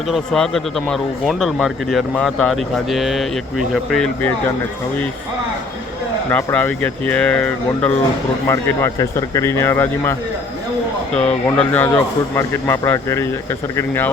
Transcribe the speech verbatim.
મિત્રો સ્વાગત છે તમારું ગોંડલ માર્કેટ યાર્ડમાં. તારીખ આજે એકવીસ એપ્રિલ બે હજાર ને છવ્વીસ ને આપણે આવી ગયા છીએ ગોંડલ ફ્રૂટ માર્કેટમાં કેસર કેરીની હરાજીમાં. તો ગોંડલના જો ફ્રૂટ માર્કેટમાં આપણા કેરી કેસર કેરીની